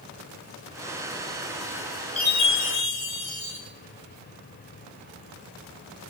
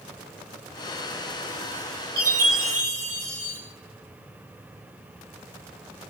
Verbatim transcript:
(no speech)